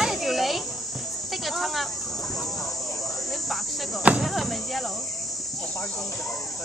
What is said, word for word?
呢條脷識嘅撐啊！你白色喎，你係咪 yellow？我翻工就。